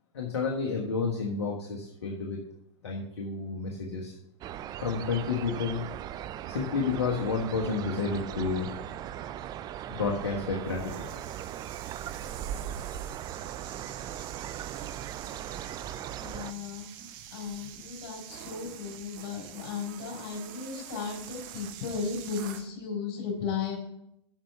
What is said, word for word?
And suddenly everyone's inbox is filled with thank you messages from twenty people simply because one person decided to broadcast their gratitude. Yeah, um, that's so true. But and the I think start the people who misuse reply